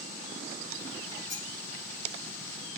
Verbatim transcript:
(no speech)